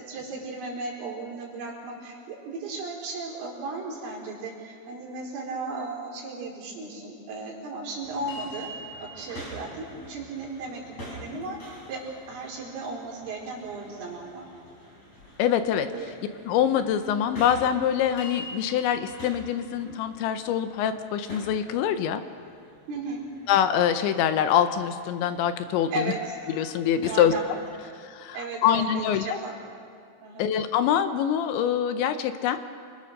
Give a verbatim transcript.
strese girmemek, o oyuna bırakmak. Bir de şöyle bir şey var mı sence de? Hani mesela şey diye düşünüyorsun, e, tamam şimdi olmadı, akışa bıraktım. Çünkü ne, demek ki bir nedeni var ve her şeyde olması gereken doğru bir zaman var. Evet, evet. Yani olmadığı zaman bazen böyle hani bir şeyler istemediğimizin tam tersi olup hayat başımıza yıkılır ya. Hı hı. Daha e, şey derler altın üstünden daha kötü olduğunu Evet. biliyorsun diye bir söz. Muhakkak. Evet, evet, Aynen öyle. geçici ama. Hı hı. Eee, ama bunu, ııı, gerçekten